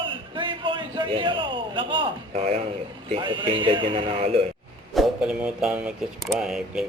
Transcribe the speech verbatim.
Yan. Sayang, tingnan nyo nanalo eh. Huwag kalimutan mag-subscribe.